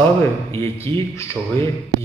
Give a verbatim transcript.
які, що ви